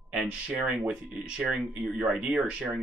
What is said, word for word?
and sharing with sharing your idea or sharing